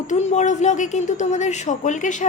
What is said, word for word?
নতুন বড় ভ্লগে কিন্তু তোমাদের সকলকে